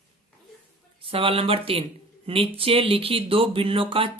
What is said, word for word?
सवाल नंबर तीन, नीचे लिखी दो भिन्नों का